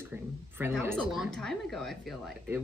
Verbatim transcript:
cream. Friendly. That was a long time ago, I feel like. It